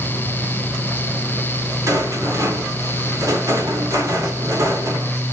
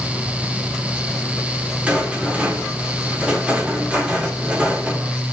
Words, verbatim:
(no speech)